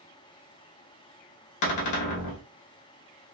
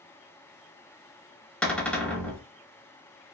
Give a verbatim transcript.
(no speech)